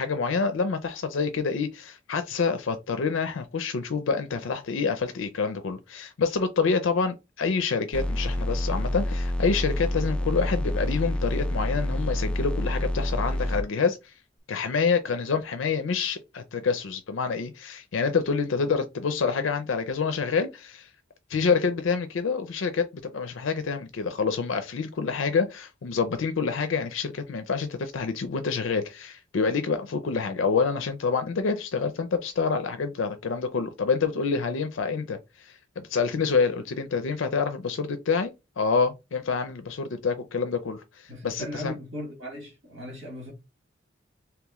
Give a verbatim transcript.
حاجة معيّنة، لمّا تحصل زي كده إيه، حادثة فاضطرينا إن إحنا نخش ونشوف بقى أنت فتحت إيه، قفلت إيه، الكلام ده كلّه. بس بالطبيعي طبعًا أي شركات مش إحنا بس عامةً، أي شركات لازم كل واحد بيبقى ليهم طريقة معيّنة إن هم يسجّلوا كل حاجة بتحصل عندك على الجهاز كحماية، كنظام حماية مش التجسس. بمعنى إيه، يعني أنت بتقول لي أنت تقدر تبُص على حاجة عندي على الجهاز وأنا شغّال، في شركات بتعمل كده وفي شركات بتبقى مش محتاجة تعمل كده، خلاص هم قافلين كل حاجة ومضبّطين كل حاجة. يعني في شركات ما ينفعش أنت تفتح اليوتيوب وأنت شغال، بيبقى ليك مقفول كل حاجة. أولًا عشان أنت طبعًا أنت جاي تشتغل، فأنت بتشتغل على الحاجات بتاعتك الكلام ده كله. طب أنت بتقول لي هل ينفع أنت أنت سألتني سؤال، قُلت لي: "أنت ينفع تعرف الباسورد بتاعي؟" آه، ينفع أعمل الباسورد بتاعك والكلام ده كله. بس أنت فكّرني قبل سام الباسورد معلش، معلش قبل الباسورد.